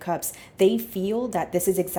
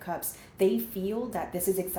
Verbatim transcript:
Cups, they feel that this is exactly